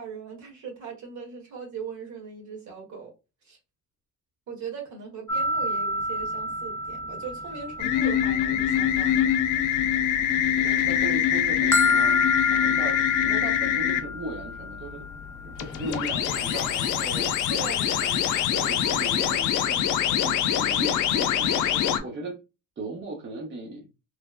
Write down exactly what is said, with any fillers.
人，但是它真的是超级温顺的一只小狗。我觉得可能和边牧也有一些相似点吧，就聪明程度的话也是相当的。它对于天使的情况，可能到因为它本身就是牧羊犬嘛，就是只有这样的。我觉得德牧可能比